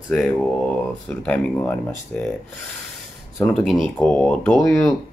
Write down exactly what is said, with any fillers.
撮影をするタイミングがありまして、その時にこうどういう